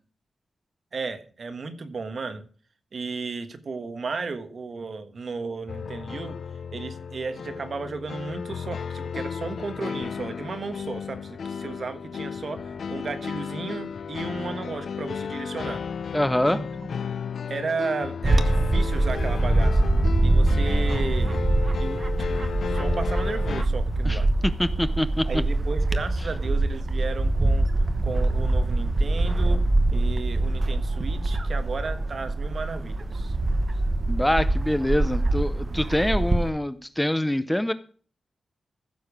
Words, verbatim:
É, é muito bom, mano. E, tipo, o Mario, o, no Nintendo U, eles, e a gente acabava jogando muito só, tipo, que era só um controlinho, só, de uma mão só, sabe? Que você usava que tinha só um gatilhozinho e um analógico pra você direcionar. Aham. Era, era difícil usar aquela bagaça. E você eu, tipo, só passava nervoso só com aquilo lá. Aí depois, graças a Deus, eles vieram com, com o novo Nintendo e o Nintendo Switch, que agora tá às mil maravilhas. Bah, que beleza. Tu, tu tem algum. Tu tem os Nintendo?